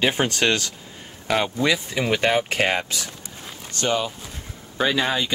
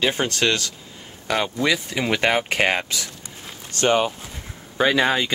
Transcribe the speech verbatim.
differences uh, with and without caps. So right now you can